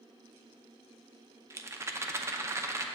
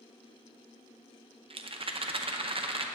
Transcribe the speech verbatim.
(no speech)